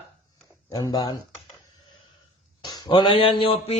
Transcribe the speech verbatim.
Yan ba? O na yan, Yopi.